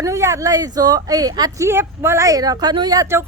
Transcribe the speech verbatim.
อนุญาตไล่โซเอ้ยอาชีพบ่ไล่ดอกขออนุญาตเจ้า